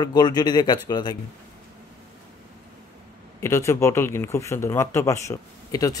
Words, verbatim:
Gold জড়ি দিয়ে কাজ করা থাকে। এটা হচ্ছে বটল গ্রিন, খুব সুন্দর, মাত্র পাঁচশো। এটা হচ্ছে